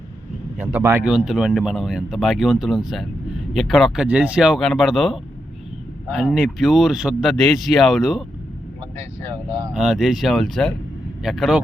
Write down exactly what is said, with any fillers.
ఎంత భాగ్యవంతులు అండి మనం, ఎంత భాగ్యవంతులం సార్. ఇక్కడ ఒక్క జెర్సీ ఆవు కనబడదు, అన్ని ప్యూర్ శుద్ధ దేశీ ఆవులు, దేశీ ఆవులు సార్. ఎక్కడో